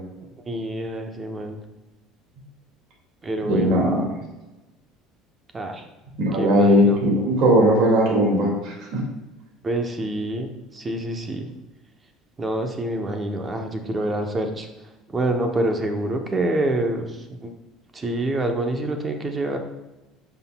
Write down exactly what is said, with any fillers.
Ni idea de ese man. Pero Y bueno. nada, Ah, no, qué ahí bueno. lo único bueno fue la rumba. Pues sí, sí, sí, sí. No, sí, me imagino. Ah, yo quiero ver al Fercho. Bueno, no, pero seguro que s- sí, Bad Bunny sí lo tiene que llevar.